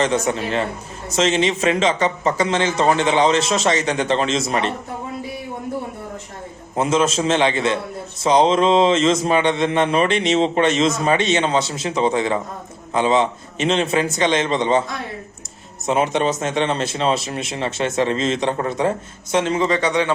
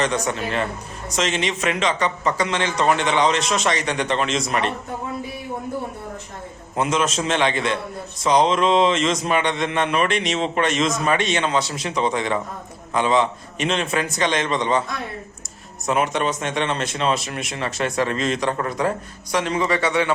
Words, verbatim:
ಹೌದಾ ಸರ್ ನಿಮಗೆ? ಸೊ ಈಗ ನೀವು ಫ್ರೆಂಡ್ ಅಕ್ಕ ಪಕ್ಕದ ಮನೇಲಿ ತಗೊಂಡಿದ್ರಲ್ಲ, ಅವ್ರು ಎಷ್ಟು ವರ್ಷ ಆಗೈತೆ ಅಂತ ತಗೊಂಡು ಯೂಸ್ ಮಾಡಿ? ಒಂದೂವರೆ ವರ್ಷದ ಮೇಲೆ ಆಗಿದೆ. ಸೊ ಅವರು ಯೂಸ್ ಮಾಡೋದನ್ನ ನೋಡಿ ನೀವು ಕೂಡ ಯೂಸ್ ಮಾಡಿ ಈಗ ನಮ್ಮ ವಾಷಿಂಗ್ ಮಿಷಿನ್ ತಗೋತಾ ಇದೀರಾ ಅಲ್ವಾ? ಇನ್ನು ನಿಮ್ಮ ಫ್ರೆಂಡ್ಸ್ಗೆಲ್ಲ ಹೇಳ್ಬೋದಲ್ವಾ? ಸೊ ನೋಡ್ತಾ ಇರುವ ಸ್ನೇಹಿತರೆ, ನಮ್ಮ machine washing machine Akshay sir review ಈ ತರ ಕೊಟ್ಟಿರ್ತಾರೆ. ಸೊ ನಿಮಗೂ ಬೇಕಾದ್ರೆ